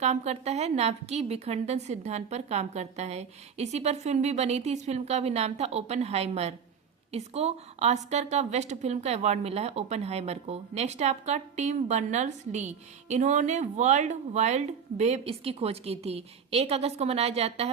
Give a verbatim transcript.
काम करता है, नाभिक की विखंडन सिद्धांत पर काम करता है। इसी पर फिल्म भी बनी थी, इस फिल्म का भी नाम था ओपेनहाइमर। इसको ऑस्कर का बेस्ट फिल्म का अवार्ड मिला है ओपेनहाइमर को। नेक्स्ट आपका टिम बर्नर्स ली, इन्होंने वर्ल्ड वाइड वेब इसकी खोज की थी। एक अगस्त को मनाया जाता है